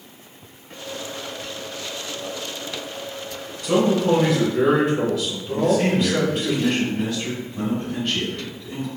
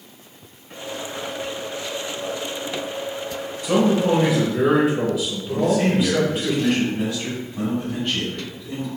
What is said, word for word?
Some of the ponies are very troublesome, but all except two. Administered,